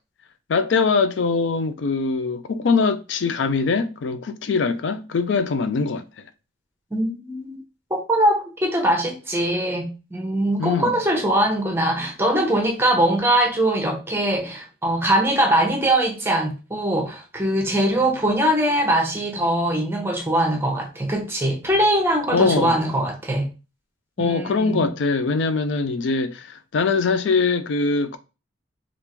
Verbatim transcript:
라떼와 좀 그 코코넛이 가미된 그런 쿠키랄까? 그거에 더 맞는 것 같아. 음, 코코넛 쿠키도 맛있지. 음, 음, 코코넛을 좋아하는구나. 너는 보니까 뭔가 좀 이렇게 어, 가미가 많이 되어 있지 않고 그 재료 본연의 맛이 더 있는 걸 좋아하는 것 같아. 그치? 플레인한 걸 더 어, 좋아하는 것 같아. 어, 그런 것 음, 같아. 왜냐면은 이제 나는 사실 그